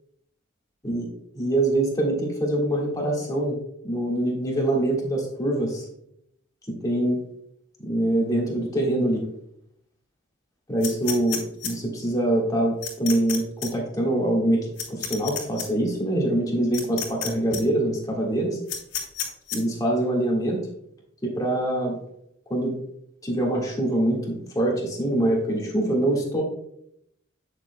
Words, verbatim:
E e às vezes também tem que fazer alguma reparação no no ni nivelamento das curvas que tem, eh, dentro do terreno ali. Para isso você precisa estar também contactando alguma equipe profissional que faça isso, né, geralmente eles vêm com as pá carregadeiras ou escavadeiras, eles fazem o alinhamento, que para quando tiver uma chuva muito forte, assim, numa época de chuva, não esto